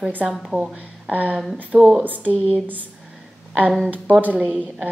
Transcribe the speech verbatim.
for example, um, thoughts, deeds, and bodily